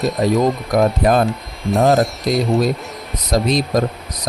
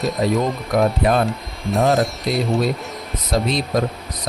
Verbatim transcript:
के अयोग का ध्यान न रखते हुए सभी पर